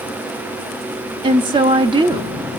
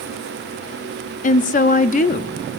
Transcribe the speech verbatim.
And so I do.